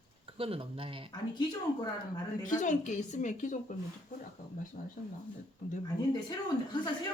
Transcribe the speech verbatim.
그거는 없나요? 아니 기존 거라는 말은 내가 기존 게 있으면 기존 걸 먼저 버려. 아까 말씀하셨나? 아닌데 새로운 항상 새로운